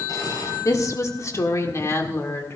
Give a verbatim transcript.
This was the story Nan learned